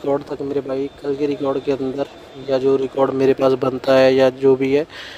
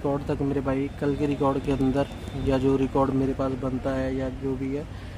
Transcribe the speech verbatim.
record था कि मेरे भाई कल के रिकॉर्ड के अंदर या जो रिकॉर्ड मेरे पास बनता है या जो भी है